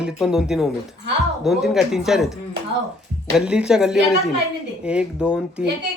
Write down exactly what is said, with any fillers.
गल्लीत पण दोन तीन ओम आहेत. दोन तीन काय तीन चार आहेत. गल्लीच्या गल्लीमध्ये तीन. एक दोन तीन